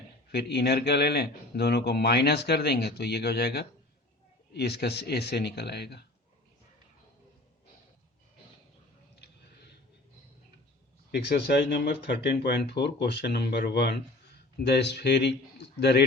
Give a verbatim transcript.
फिर इनर का ले लें, दोनों को माइनस कर देंगे तो ये क्या हो जाएगा, इसका ए से निकल आएगा। Exercise number thirteen point four, question number one. The spheric, the